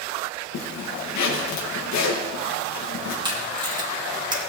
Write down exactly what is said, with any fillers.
(no speech)